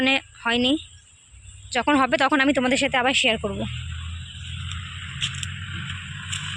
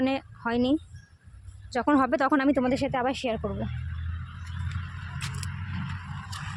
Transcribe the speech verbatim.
মানে হয়নি, যখন হবে তখন আমি তোমাদের সাথে আবার শেয়ার করব।